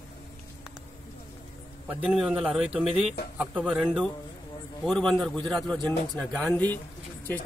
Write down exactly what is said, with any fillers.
పద్దెనిమిది వందల అరవై తొమ్మిది అక్టోబర్ రెండు పోర్బందర్ గుజరాత్లో జన్మించిన గాంధీ చేసిన